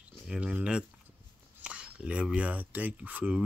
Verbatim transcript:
And in that, Leviah, thank you for